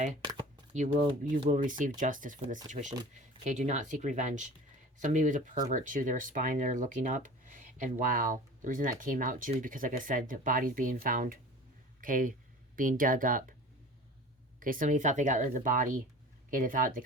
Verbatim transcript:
Okay? You will, you will receive justice for this situation. Okay, do not seek revenge. Somebody was a pervert too. They were spying, they're looking up. And wow, the reason that came out too is because, like I said, the body's being found. Okay, being dug up. Okay, somebody thought they got rid of the body. Okay, they thought they